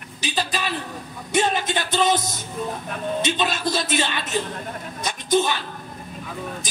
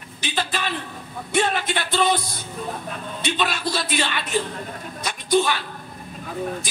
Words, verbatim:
ditekan, biarlah kita terus diperlakukan tidak adil. Tapi Tuhan